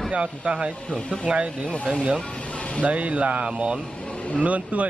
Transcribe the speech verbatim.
Theo chúng ta hãy thưởng thức ngay đến một cái miếng. Đây là món lươn tươi.